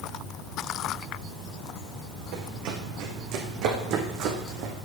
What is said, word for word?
(no speech)